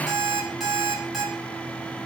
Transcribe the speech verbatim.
(no speech)